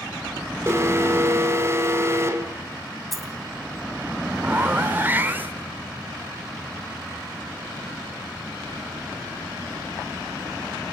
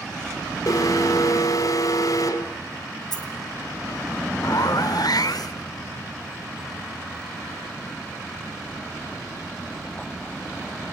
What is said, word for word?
(no speech)